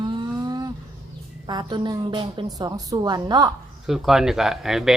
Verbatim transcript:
ปลาตัวหนึ่งแบ่งเป็นสองส่วนเนาะคือก่อนนี่ก็ไอ้แบ่